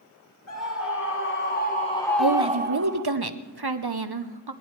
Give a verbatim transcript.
Oh, have you really begun it? Cried Diana.